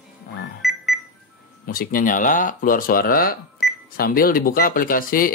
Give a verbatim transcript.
Nah, musiknya nyala, keluar suara, sambil dibuka aplikasi